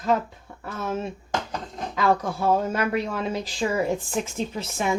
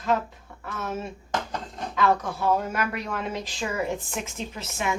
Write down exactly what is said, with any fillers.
cup um, alcohol. Remember, you want to make sure it's sixty percent.